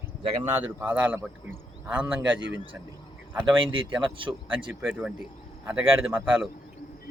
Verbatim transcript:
జగన్నాథుడి పాదాలను పట్టుకుని ఆనందంగా జీవించండి. అర్థమైంది తినచ్చు అని చెప్పేటువంటి అడ్డగాడిద మతాలు